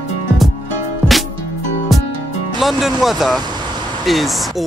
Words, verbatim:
London weather is